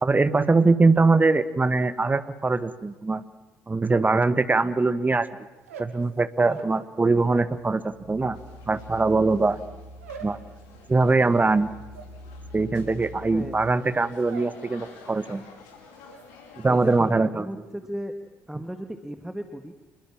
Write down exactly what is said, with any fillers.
আবার এর পাশাপাশি কিন্তু আমাদের মানে আরো একটা খরচ আছে তোমার। আমরা যে বাগান থেকে আমগুলো নিয়ে আসি, তার জন্য তো একটা তোমার পরিবহন একটা খরচ আছে, তাই না? ট্রাক ভাড়া বলো বা তোমার যেভাবেই আমরা আনি, সেইখান থেকে এই হ্যাঁ, বাগান থেকে আমগুলো নিয়ে আসতে কিন্তু একটা খরচ হবে। এটা আমাদের মাথায় রাখা এখন উচিত। হচ্ছে যে আমরা যদি এভাবে করি